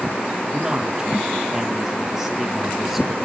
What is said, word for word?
Not at all. Everything is remembered.